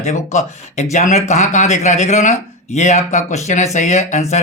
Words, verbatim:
देखो एग्जामिनर कहाँ कहाँ देख रहा है, देख रहे हो ना, ये आपका क्वेश्चन है, सही है आंसर।